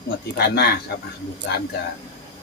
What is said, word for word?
งวดที่ผ่านมาครับลูกหลานก็